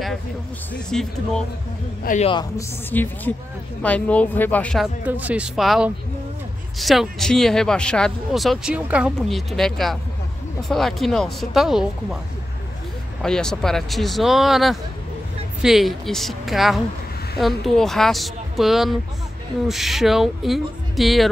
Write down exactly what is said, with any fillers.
O Civic novo. Aí, ó. O Civic mais novo, rebaixado. Tanto vocês falam. Celtinha rebaixado. O Celtinha é um carro bonito, né, cara? Vou falar aqui não. Você tá louco, mano. Olha essa Paratizona. Fei, esse carro andou raspando no chão inteiro.